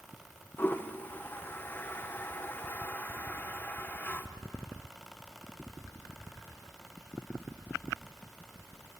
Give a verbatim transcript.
(no speech)